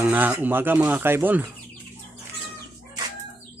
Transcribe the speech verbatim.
Ang uh, umaga mga kaibon.